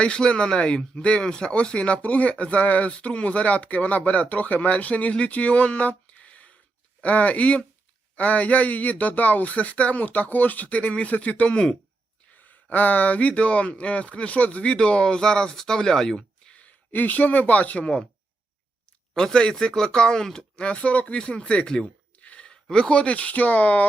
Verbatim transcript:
Йшли на неї, дивимося, ось і напруги, за струму зарядки вона бере трохи менше, ніж літій-іонна. Е, і е, я її додав у систему також чотири місяці тому. Е, відео, е, скріншот з відео зараз вставляю. І що ми бачимо? Оцей цикл-каунт сорок вісім циклів. Виходить, що